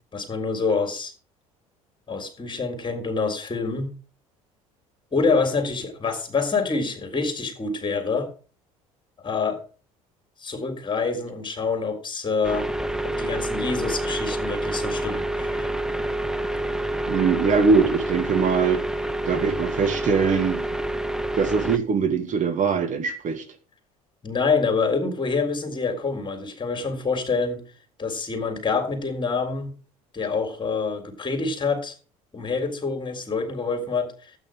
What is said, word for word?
was man nur so aus, aus Büchern kennt und aus Filmen. Oder was natürlich, was, was natürlich richtig gut wäre, äh, zurückreisen und schauen, ob es äh, die ganzen Jesus-Geschichten wirklich so stimmen. Ja gut, ich denke mal, da wird man feststellen, dass es nicht unbedingt zu der Wahrheit entspricht. Nein, aber irgendwoher müssen sie ja kommen. Also ich kann mir schon vorstellen, dass es jemand gab mit dem Namen, der auch äh, gepredigt hat, umhergezogen ist, Leuten geholfen hat.